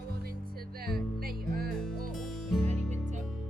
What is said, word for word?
on into the later or autumn, early winter,